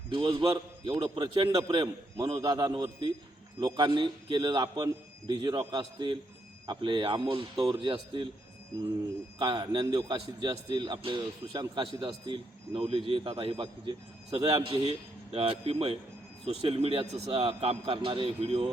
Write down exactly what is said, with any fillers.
दिवसभर एवढं प्रचंड प्रेम मनोजदादांवरती लोकांनी केलेलं, आपण डी जी रॉक असतील, आपले अमोल तौरजे असतील, का ज्ञानदेव काशीदजे असतील, आपले सुशांत काशीद असतील, नवलेजी आहेत, आता हे बाकीचे सगळे आमचे हे टीम आहे. सोशल मीडियाचं काम करणारे, व्हिडिओ